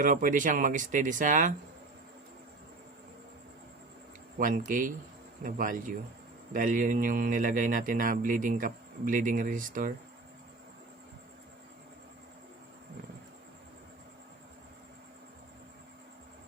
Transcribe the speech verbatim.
Pero pwede siyang mag-steady sa one K na value. Dahil yun yung nilagay natin na bleeding cap, bleeding resistor.